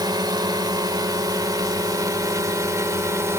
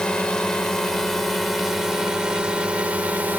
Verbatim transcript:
(no speech)